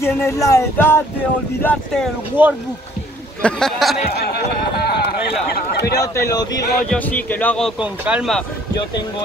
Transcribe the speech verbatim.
Tienes la edad de olvidarte el workbook. Pero te lo digo yo sí, que lo hago con calma. Yo tengo